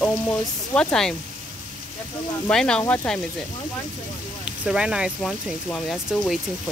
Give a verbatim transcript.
almost, what time? Right now, what time is it? one twenty-one. So right now it's one twenty-one. We are still waiting for